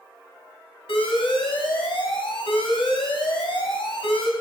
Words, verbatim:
(no speech)